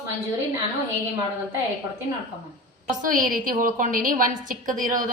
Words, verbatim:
ಮಂಜೂರಿ ನಾನು ಹೇಗೆ ಮಾಡೋದು ಅಂತ ಹೇಳ್ಕೊಡ್ತೀನಿ, ನೋಡ್ಕೊಂಬನ್ನಿ. ಸೊ ಈ ರೀತಿ ಹುಳ್ಕೊಂಡಿನಿ. ಒಂದು ಚಿಕ್ಕದಿರೋದು